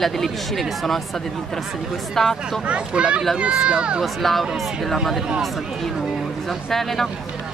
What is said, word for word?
delle piscine che sono state di interesse di quest'atto, con la Villa Rustica Outdoor Lauros della madre di Costantino di Sant'Elena.